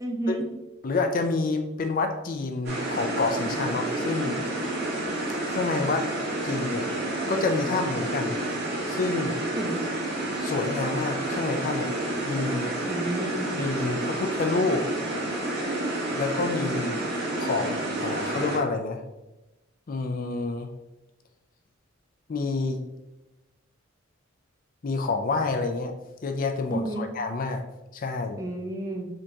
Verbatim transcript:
อือฮึ หรือ หรืออาจจะมีเป็นวัดจีนของเกาะสีชังเนาะ ซึ่ง ข้างในวัดจีนเนี่ย ก็จะมีถ้ำเหมือนกัน ซึ่ง อืม สวยงามมาก ข้างในถ้ำเนี่ยมี อืม มีพระพุทธรูป แล้วก็มีของ อ่า เขาเรียกว่าอะไรนะ อืม มี มีของไหว้ อะไรเงี้ย เยอะแยะไปหมด อือฮึ สวยงามมาก ใช่ อืม